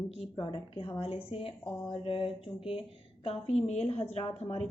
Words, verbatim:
की प्रोडक्ट के हवाले से। और चूँकि काफ़ी मेल हजरात हमारे